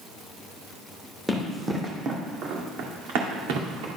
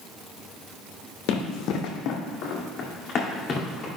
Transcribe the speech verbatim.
(no speech)